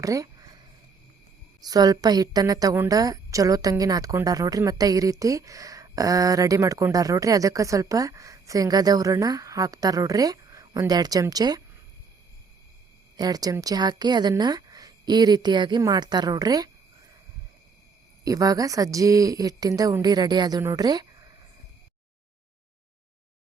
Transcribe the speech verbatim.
ರೀ. ಸ್ವಲ್ಪ ಹಿಟ್ಟನ್ನು ತಗೊಂಡ ಚಲೋ ತಂಗಿ ನಾದ್ಕೊಂಡಾರ ನೋಡ್ರಿ. ಮತ್ತು ಈ ರೀತಿ ರೆಡಿ ಮಾಡ್ಕೊಂಡಾರ ನೋಡ್ರಿ. ಅದಕ್ಕೆ ಸ್ವಲ್ಪ ಶೇಂಗಾದ ಹುರಣ ಹಾಕ್ತಾರೆ ನೋಡ್ರಿ. ಒಂದೆರಡು ಚಮಚೆ ಎರಡು ಚಮಚೆ ಹಾಕಿ ಅದನ್ನು ಈ ರೀತಿಯಾಗಿ ಮಾಡ್ತಾರೆ ನೋಡ್ರಿ. ಇವಾಗ ಸಜ್ಜಿ ಹಿಟ್ಟಿಂದ ಉಂಡೆ ರೆಡಿ ಆದವು ನೋಡ್ರಿ.